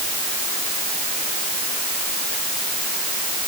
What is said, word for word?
(no speech)